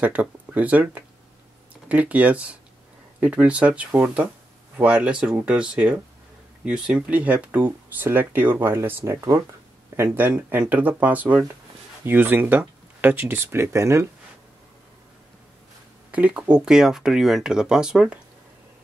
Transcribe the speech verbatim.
setup wizard. Click yes. It will search for the wireless routers here. You simply have to select your wireless network and then enter the password using the touch display panel. Click OK after you enter the password.